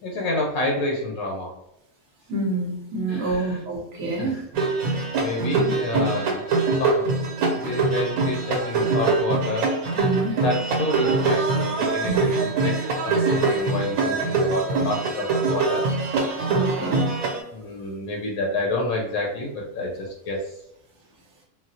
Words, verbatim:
It's a kind of hybrid drama. Mm, mm, oh, okay. Maybe uh, salt, there is a fish in the salt water. That Mm. slowly impacts the second makes something while using the water, faster than the water. Okay. Mm, maybe that I don't know exactly, but I just guess.